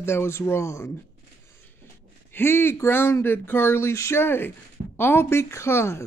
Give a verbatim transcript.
that was wrong. He grounded Carly Shay, all because